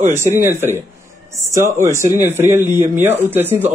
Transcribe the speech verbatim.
Oi, seria nel fria. Sta, oi, seria nel fria li mia utlasin